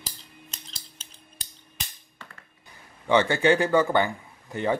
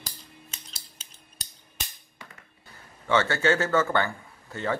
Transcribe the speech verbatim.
Rồi cái kế tiếp đó các bạn, thì ở